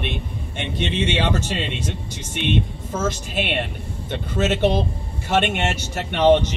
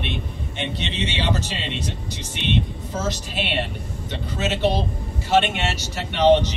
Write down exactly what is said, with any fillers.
and give you the opportunity to, to see firsthand the critical cutting-edge technology